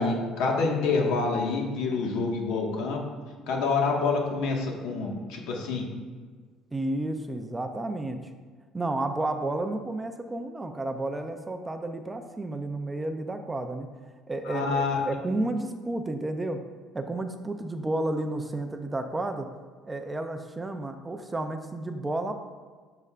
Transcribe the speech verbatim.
E cada intervalo aí vira o jogo igual ao campo. Cada hora a bola começa como? Tipo assim. Isso, exatamente. Não, a, bo- a bola não começa com um, não, cara. A bola ela é soltada ali para cima, ali no meio ali da quadra, né? É, é, é com Ah, uma disputa, entendeu? É com uma disputa de bola ali no centro ali da quadra. É, ela chama oficialmente assim, de bola